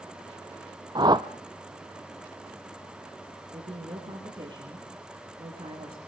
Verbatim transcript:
Open your application and file